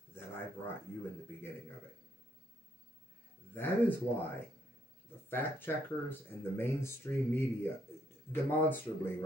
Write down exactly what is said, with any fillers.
that I brought you in the beginning of it. That is why the fact checkers and the mainstream media demonstrably